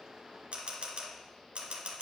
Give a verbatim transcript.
(no speech)